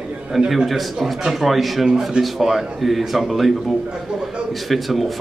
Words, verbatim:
and he'll just, his preparation for this fight is unbelievable. He's fitter, more